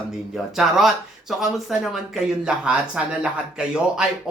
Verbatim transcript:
ninyo. Charot! So, kamusta naman kayong lahat? Sana lahat kayo ay